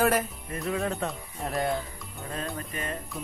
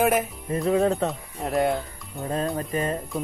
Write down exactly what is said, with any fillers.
എവിടെ? ഇവിടെ അടുത്താ. അതെ, ഇവിടെ മറ്റേ